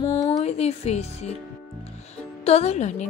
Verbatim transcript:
muy difícil. Todos los niños